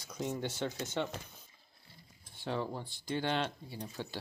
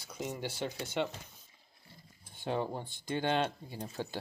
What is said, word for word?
clean the surface up. So once you do that, you're going to put the